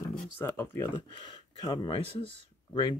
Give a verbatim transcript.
And we'll start off the other carbon racers. Green